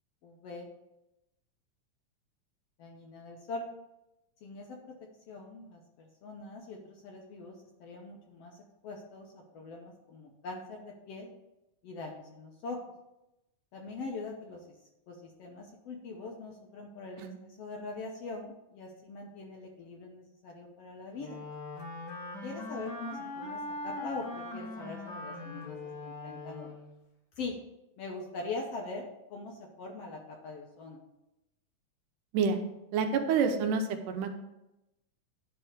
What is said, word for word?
U V, dañina del sol. Sin esa protección, las personas y otros seres vivos estarían mucho más expuestos a problemas como cáncer de piel y daños en los ojos. También ayuda a que los ecosistemas y cultivos no sufran por el exceso de radiación y así mantiene el equilibrio necesario para la vida. ¿Quieres saber cómo se forma esa capa o prefieres saber sobre las amenazas que enfrentan hoy? Sí, me gustaría saber cómo se forma la capa de ozono. Mira, la capa de ozono se forma